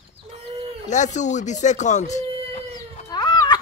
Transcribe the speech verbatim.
Let's see who will be second.